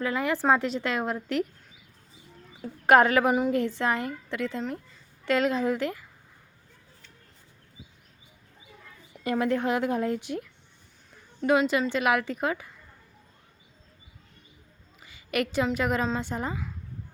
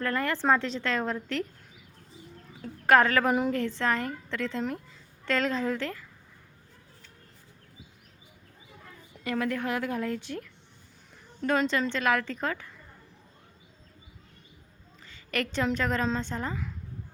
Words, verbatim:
आपल्याला याच मातीच्या तव्यावरती कारलं बनवून घ्यायचं आहे. तर इथं मी तेल घालते. यामध्ये हळद घालायची, दोन चमचे लाल तिखट, एक चमचा गरम मसाला,